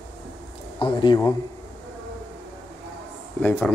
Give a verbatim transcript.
Averiguo la información.